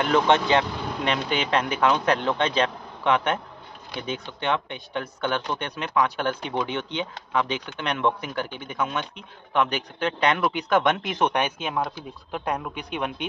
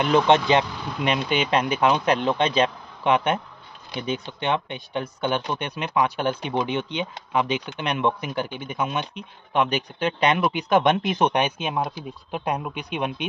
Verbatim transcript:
सेल्लो का JAP name से ये पेन दिखा रहा हूँ, सेल्लो का जैप का आता है। ये देख सकते हो आप, पेस्टल्स कलर्स होते हैं इसमें, पांच कलर्स की बॉडी होती है। आप देख सकते हो, मैं अनबॉक्सिंग करके भी दिखाऊंगा इसकी। तो आप देख सकते हो टेन रुपीज़ का वन पीस होता है। इसकी एम आर पी देख सकते हो, टेन रुपीज़ की वन पीस।